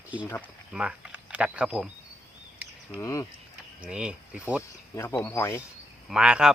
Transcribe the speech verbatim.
ชิมครับมาจัดครับผมอืมนี่ซีฟู้ดนี่ครับผมหอยมาครับ